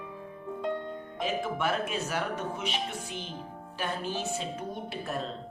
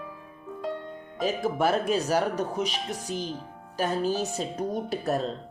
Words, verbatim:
एक बरग जर्द खुश्क सी टहनी से टूट कर